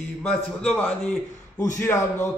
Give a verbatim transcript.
Massimo domani usciranno